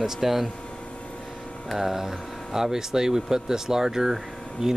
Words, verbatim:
It's done. Uh, obviously we put this larger unit